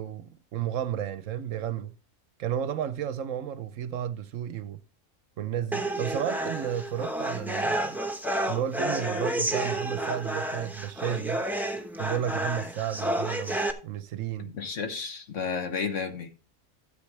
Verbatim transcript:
ومغامرة يعني، فاهم؟ بيغنوا. كان هو طبعا في عصام عمر وفي طه الدسوقي و... والناس دي. طب سمعت ال- اتفرجت على ال- اللي هو الفيلم اللي برضه بتاع محمد سعد اللي هو بتاع الدشاش ده؟ كان بيقول لك محمد سعد وكده ونسرين. الشاش ده ده ايه ده يا ابني؟